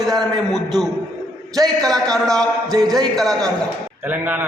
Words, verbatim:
విధానమే ముద్దు. జై కళాకారుడా, జై జై కళాకారుడా. తెలంగాణ